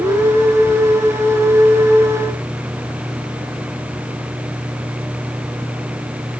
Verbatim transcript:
(no speech)